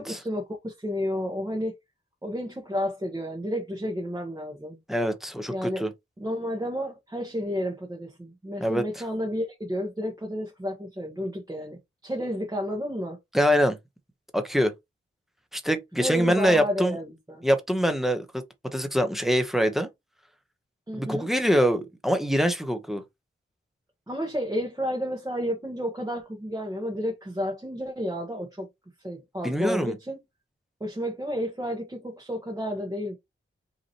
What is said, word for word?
Üstüme koku siniyor. O, hani, o beni çok rahatsız ediyor yani. Direkt duşa girmem lazım. Evet, o çok Yani, kötü. normalde ama her şeyini yerim patatesin. Mesela Evet. mekânda bir yere gidiyoruz, direkt patates kızartma söylüyorum, durduk yani. Çerezlik, anladın mı? E, aynen. Akıyor. İşte geçen gün ben de Karadağ var ya yaptım. yanımızda. Yaptım ben de kı patates kızartmış airfryer'da. Hı Bir koku hı. geliyor ama iğrenç bir koku. Ama şey, airfryer'da mesela yapınca o kadar koku gelmiyor ama direkt kızartınca yağda o çok şey, fazla olduğu Bilmiyorum. için hoşuma gitmiyor ama airfryer'daki kokusu o kadar da değil.